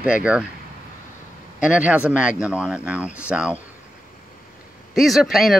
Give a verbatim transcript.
bigger. And it has a magnet on it now, so. These are painted